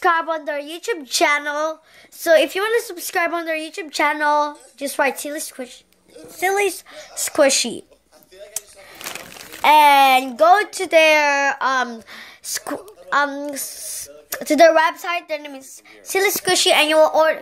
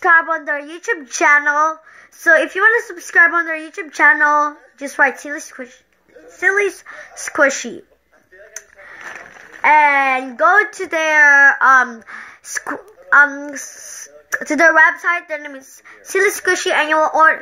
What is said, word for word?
subscribe on their YouTube channel. So if you want to subscribe on their YouTube channel, just write Silly Squishy. Silly Squishy. And go to their um um to their website. Their name is Silly Squishy, and you will order